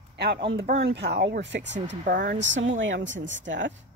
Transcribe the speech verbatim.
Out on the burn pile, we're fixing to burn some limbs and stuff.